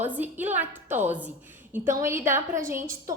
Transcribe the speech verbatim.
e lactose. Então, ele dá pra gente